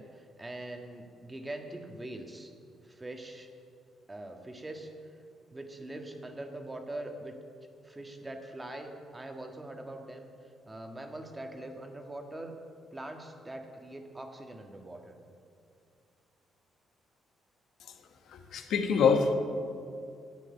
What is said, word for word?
and gigantic whales, fish, uh, fishes which lives under the water, which fish that fly. I have also heard about them. Uh, mammals that live underwater, plants that create oxygen underwater. Speaking of